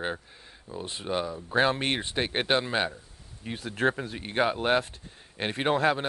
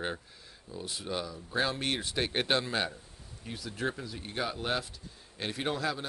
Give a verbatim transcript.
It was uh, ground meat or steak, it doesn't matter. Use the drippings that you got left, and if you don't have enough